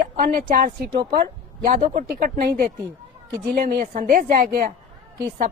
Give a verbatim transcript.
अन्य चार सीटों पर यादव को टिकट नहीं देती कि जिले में ये संदेश जाया गया कि सब